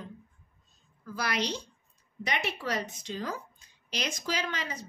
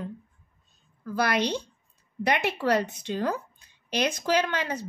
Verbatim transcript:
y that equals to a square minus